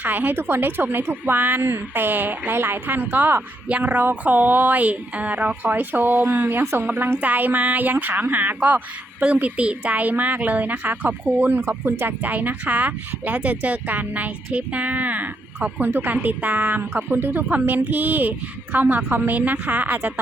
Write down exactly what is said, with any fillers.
ถ่ายให้ทุกคนได้ชมในทุกวันแต่หลายๆท่านก็ยังรอคอยเอ่อรอคอยชมยังส่งกำลังใจมายังถามหาก็ปลื้มปิติใจมากเลยนะคะขอบคุณขอบคุณจากใจนะคะแล้วจะเจอกันในคลิปหน้าขอบคุณทุกการติดตามขอบคุณทุกๆคอมเมนต์ที่เข้ามาคอมเมนต์นะคะอาจจะ